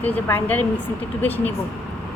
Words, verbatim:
এই যে বাইন্ডারের মিক্সিংটা একটু বেশি নেব।